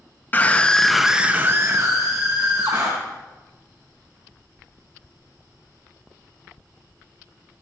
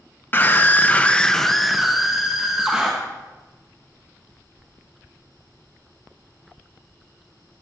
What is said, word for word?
(no speech)